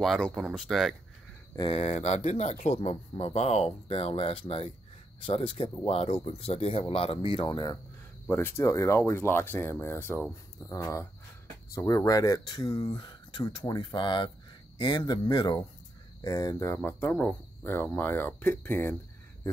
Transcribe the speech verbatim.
wide open on the stack. And I did not close my, my valve down last night, so I just kept it wide open because I did have a lot of meat on there. But it still, it always locks in, man. So uh, so we're right at two twenty-five in the middle. And uh, my thermal, uh, my uh, pit pin